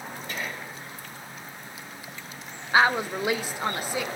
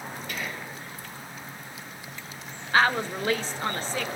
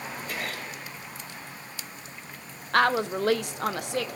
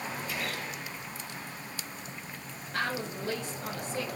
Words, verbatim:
I was released on the sixth.